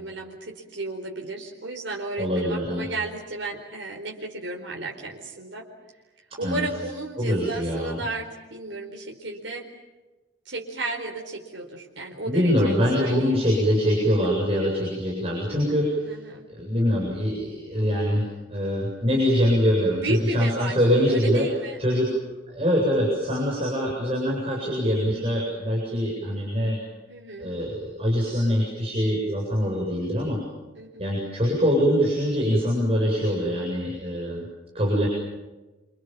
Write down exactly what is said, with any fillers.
Muhtemelen bu tetikliyor olabilir. O yüzden o öğretmenim Olabilir, aklıma evet. geldikçe ben, eee, nefret ediyorum hâlâ kendisinden. Umarım Evet, onun çok üzücü cezasını da ya. artık bilmiyorum bir şekilde çeker ya da çekiyordur. Yani o Bilmiyorum, derece bence kesin bir söyleyeyim. şekilde çekiyorlardır ya da çekeceklerdir. Çünkü, Hı hı. eee, bilmiyorum, iii, yani, eee, ne diyeceğimi bilemiyorum. Büyük Çünkü bir sen sen vebal, söylemiştin öyle bile, değil mi? çocuk Evet, evet, sen mesela üzerinden kaç yıl geçmiş ve belki, hani, ne, Hı hı. eee, acısı ne hiçbir şeyi zaten orada değildir ama Hı hı. yani çocuk olduğunu düşününce insanın böyle şey oluyor yani, eee, kabullen